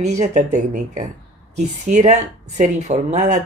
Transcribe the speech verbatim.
Maravilla esta técnica. Quisiera ser informada